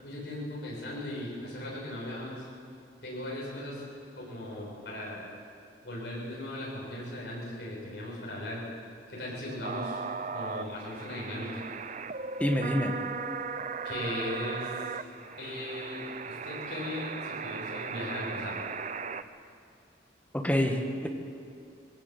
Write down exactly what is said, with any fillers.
Mucho tiempo pensando y hace rato que no hablábamos. Tengo varias cosas como para volver de nuevo a la confianza de antes que teníamos para hablar. ¿Qué tal si jugamos o hacemos una dinámica? Dime, dime. Que es, eh, ¿usted qué haría si pudiese viajar al pasado? Ok.